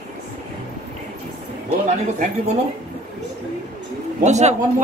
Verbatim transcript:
बोलो नानी को थैंक यू बोलो।